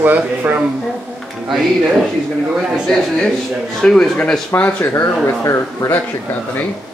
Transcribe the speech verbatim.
From Aida, she's going to go into business. Sue is going to sponsor her with her production company.